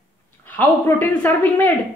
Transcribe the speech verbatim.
How proteins are being made?